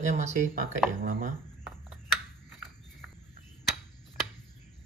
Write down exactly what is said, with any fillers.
masih pakai yang lama.